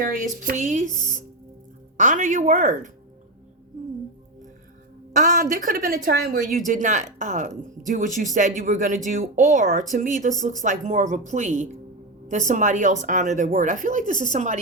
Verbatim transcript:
Aquarius, please honor your word. Uh, there could have been a time where you did not uh, do what you said you were going to do, or to me, this looks like more of a plea that somebody else honor their word. I feel like this is somebody